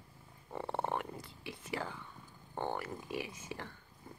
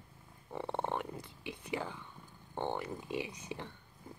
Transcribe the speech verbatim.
Он здесь, я. Он здесь, я.